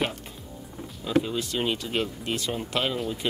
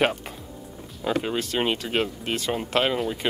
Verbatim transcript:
cap. Okay, we still need to get this one tight and we can